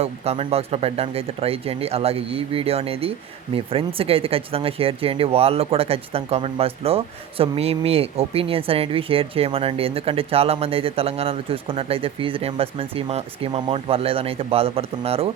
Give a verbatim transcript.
Comment బాక్స్లో పెట్టడానికి అయితే ట్రై చేయండి. అలాగే ఈ వీడియో అనేది మీ ఫ్రెండ్స్కి అయితే ఖచ్చితంగా షేర్ చేయండి. వాళ్ళు కూడా ఖచ్చితంగా కామెంట్ బాక్స్లో సో మీ మీ ఒపీనియన్స్ అనేటివి షేర్ చేయమనండి. ఎందుకంటే చాలామంది అయితే తెలంగాణలో చూసుకున్నట్లయితే fee reimbursement scheme scheme amount పర్లేదని అయితే బాధపడుతున్నారు.